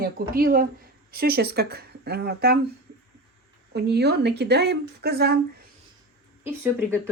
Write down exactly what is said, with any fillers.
Я купила. Все сейчас как а, там у нее накидаем в казан. И все приготовим.